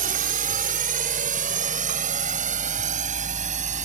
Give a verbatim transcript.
(no speech)